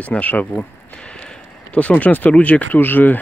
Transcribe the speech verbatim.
jest nasza W. To są często ludzie, którzy